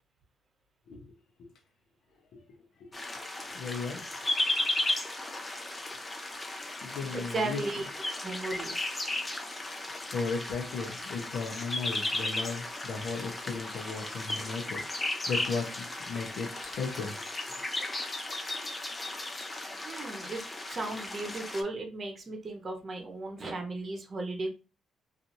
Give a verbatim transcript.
Yeah, yeah. Exactly, memories. So exactly, it's uh, memories, the love, the whole experience of watching him make it. That's what make it special. Hmm, this sounds beautiful. It makes me think of my own family's holiday